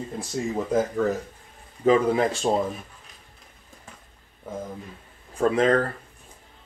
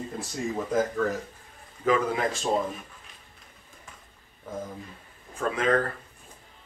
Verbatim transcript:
you can see with that grit. Go to the next one. Um, from there,